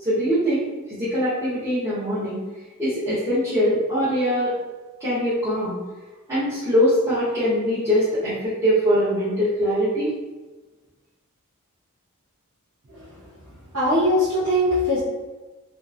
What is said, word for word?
So, do you think physical activity in the morning is essential, or uh, can a calm and slow start can be just effective for a mental clarity? I used to think phys-